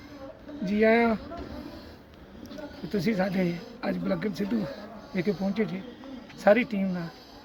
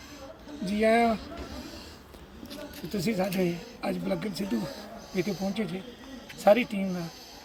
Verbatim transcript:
ਜੀ ਆਇਆਂ ਤੁਸੀਂ ਸਾਡੇ ਅੱਜ ਬਲਗਰ ਸਿੱਧੂ ਵਿਖੇ ਪਹੁੰਚੇ ਜੀ ਸਾਰੀ ਟੀਮ ਨਾਲ